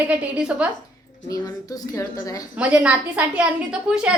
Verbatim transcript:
काय टेडी सोबत मी म्हणून तूच खेळतो काय म्हणजे नातीसाठी आणली तर खुश आहे